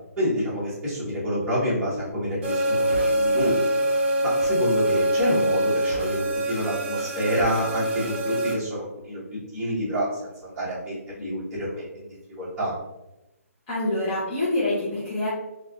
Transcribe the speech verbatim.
Quindi diciamo che spesso viene quello proprio in base a come reagiscono tu. Ma secondo te c'è un modo per sciogliere un pochino l'atmosfera anche in gruppi che sono un pochino più timidi, però senza andare a metterli ulteriormente in difficoltà? Allora, io direi che per crea